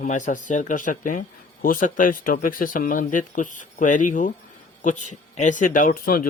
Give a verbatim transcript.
हमारे साथ शेयर कर सकते हैं। हो सकता है इस टॉपिक से संबंधित कुछ क्वेरी हो, कुछ ऐसे डाउट्स हो जो